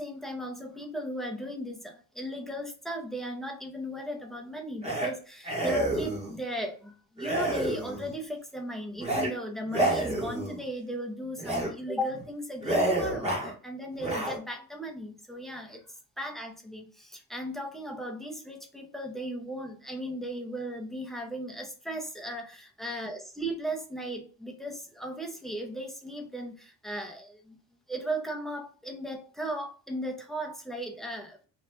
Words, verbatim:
Same time also people who are doing this uh, illegal stuff, they are not even worried about money because they will keep their, you know, they already fix their mind. Even though the money is gone today, they will do some illegal things again tomorrow, and then they will get back the money. So yeah, it's bad actually. And talking about these rich people, they won't, I mean, they will be having a stress, uh, uh, sleepless night, because obviously if they sleep, then uh, it will come up in their thought, in their thoughts, like uh,